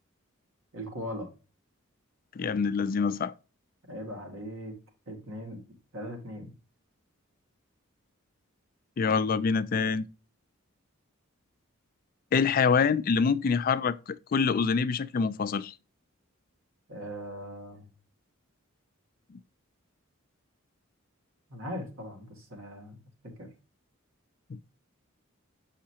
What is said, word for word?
الكوالا. يا ابن الذين صح. عيب عليك، اتنين تلاتة اتنين. يلا بينا تاني. ايه الحيوان اللي ممكن يحرك كل اذنيه بشكل منفصل؟ آه... أنا عارف طبعا، بس أنا أفتكر.